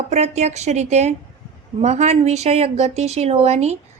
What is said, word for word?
અપ્રત્યક્ષ રીતે મહાન વિષયક ગતિશીલ હોવાની